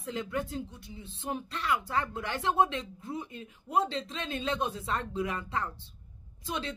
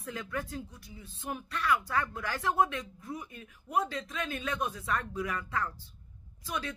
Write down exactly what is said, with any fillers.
celebrating good news. Some tout, Agbero. I said what they grew in, what they train in Lagos is Agbero and tout. So they